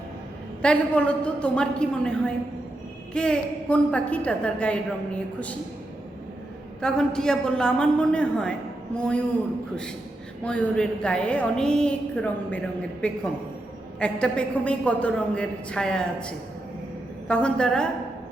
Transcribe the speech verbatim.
তাইলে বলো তো, তোমার কি মনে হয় কে কোন পাখিটা তার গায়ের রং নিয়ে খুশি? তখন টিয়া বলল, আমার মনে হয় ময়ূর খুশি। ময়ূরের গায়ে অনেক রং বেরঙের পেখম, একটা পেখমেই কত রঙের ছায়া আছে। তখন তারা